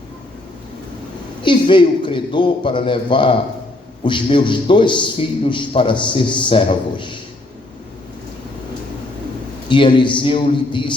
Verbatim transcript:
E veio o credor para levar os meus dois filhos para ser servos. E Eliseu lhe disse: